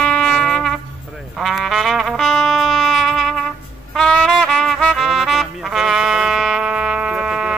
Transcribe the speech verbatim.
Tre.